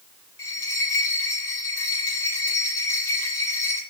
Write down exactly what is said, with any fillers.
(no speech)